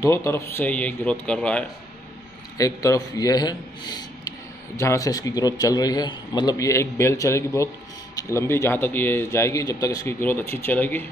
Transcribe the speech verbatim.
दो तरफ से ये ग्रोथ कर रहा है। एक तरफ ये है जहाँ से इसकी ग्रोथ चल रही है, मतलब ये एक बेल चलेगी बहुत लंबी, जहाँ तक ये जाएगी, जब तक इसकी ग्रोथ अच्छी चलेगी।